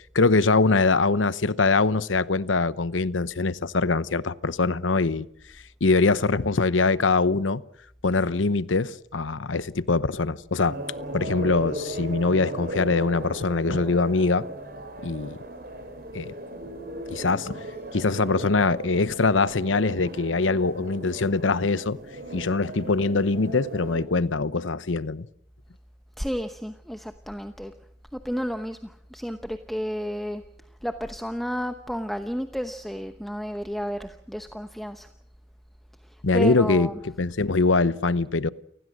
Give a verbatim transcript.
Creo que ya a una edad- a una cierta edad uno se da cuenta con qué intenciones se acercan ciertas personas, ¿no? Y, y debería ser responsabilidad de cada uno poner límites a, a ese tipo de personas. O sea, por ejemplo, si mi novia desconfiara de una persona a la que yo digo amiga y eh, quizás, quizás esa persona eh, extra da señales de que hay algo, una intención detrás de eso y yo no le estoy poniendo límites, pero me doy cuenta o cosas así, ¿entendés? Sí, sí, exactamente. Opino lo mismo. Siempre que la persona ponga límites, eh, no debería haber desconfianza. Me alegro Pero que, que pensemos igual, Fanny, pero